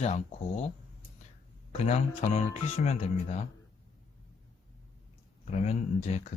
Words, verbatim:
않고 그냥 전원을 켜시면 됩니다. 그러면 이제 그